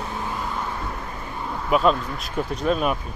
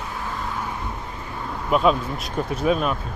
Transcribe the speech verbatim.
Bakalım bizim çiğ köfteciler ne yapıyor.